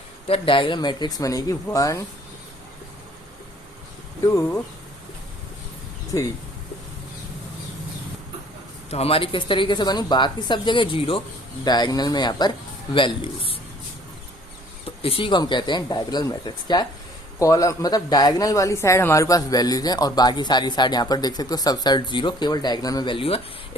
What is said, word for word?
त्यात diagonal matrix बनेगी one two three. तो हमारी किस तरीके से बनी, बाकी सब जगह जीरो, डायगोनल में यहाँ पर वैल्यूज। तो इसी को हम कहते हैं डायगोनल मैट्रिक्स। क्या है, कॉलम मतलब डायगोनल वाली साइड हमारे पास वैल्यूज हैं और बाकी सारी साइड यहाँ पर देख सकते हो सब साइड जीरो, केवल डायगोनल में वैल्यू है।